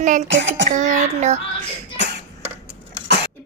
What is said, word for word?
Nanto di Carlo.